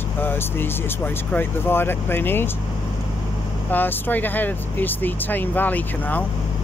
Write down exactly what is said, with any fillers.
Uh, it's the easiest way to create the viaduct they need. Uh, straight ahead is the Tame Valley Canal.